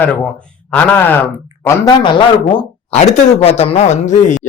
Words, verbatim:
இருக்கும். ஆனா வந்தா நல்லா இருக்கும். அடுத்தது பார்த்தோம்னா வந்து